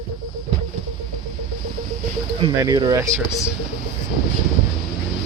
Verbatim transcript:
many other extras.